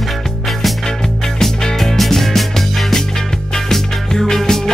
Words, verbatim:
(no speech)